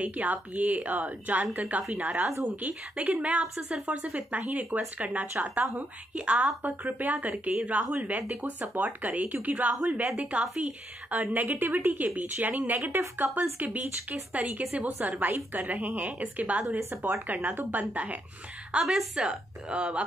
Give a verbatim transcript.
कि आप ये जानकर काफ़ी नाराज़ होंगी, लेकिन मैं आपसे सिर्फ और सिर्फ इतना ही रिक्वेस्ट करना चाहता हूं कि आप कृपया करके राहुल वैद्य को सपोर्ट करें, क्योंकि राहुल वैद्य काफ़ी नेगेटिविटी के बीच, यानी नेगेटिव कपल्स के बीच किस तरीके से वो सर्वाइव कर रहे हैं, इसके बाद उन्हें सपोर्ट करना तो बनता है। अब इस